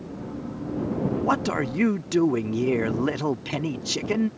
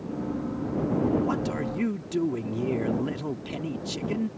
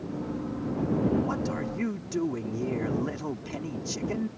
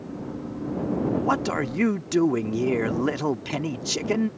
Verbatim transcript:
What are you doing here, little penny chicken?